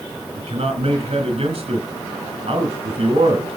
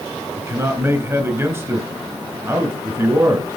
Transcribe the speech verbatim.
cannot make head against it. Out with the orb.